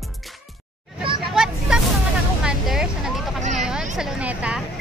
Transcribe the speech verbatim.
What's up mga ka-commander? So nandito kami ngayon sa Luneta.